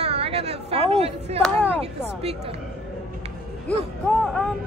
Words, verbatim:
I gotta find oh, a way to tell her to get the speaker. You call um